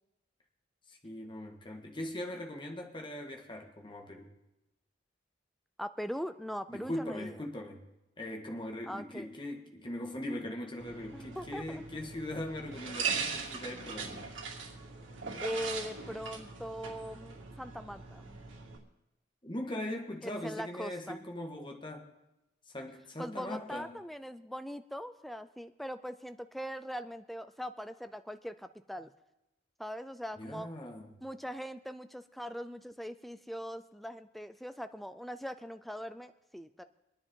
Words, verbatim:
Sí, no, me encanta. ¿Qué ciudad me recomiendas para viajar como a Perú? A Perú, no, a Perú yo no he Discúlpame, ido. discúlpame. Eh, como Ah, re- que, ok. que, que me confundí porque hablé mucho rato de Perú. ¿Qué, qué, qué ciudad me recomendarías para visitar en Colombia? Eh, de pronto, mm, Santa Marta, Nunca la había que escuchado, es en pensé la que me iba a decir costa. como Bogotá. San- Pues Santa Bogotá Marta. también es bonito, o sea, sí, pero pues siento que realmente se va a parecer a cualquier capital, ¿sabes? O sea, Ya. como mucha gente, muchos carros, muchos edificios, la gente, sí, o sea, como una ciudad que nunca duerme, sí, tal.